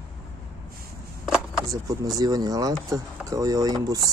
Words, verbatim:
za podmazivanje alata, kao i ovaj imbus